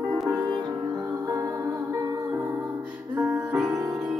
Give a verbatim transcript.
(no speech)